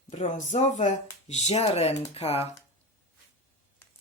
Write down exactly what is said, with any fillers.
brązowe ziarenka.